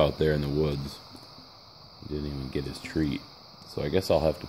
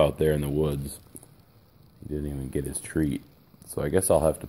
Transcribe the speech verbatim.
out there in the woods. He didn't even get his treat. So I guess I'll have to